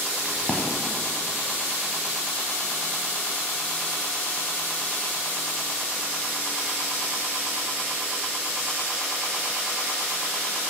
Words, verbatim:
(no speech)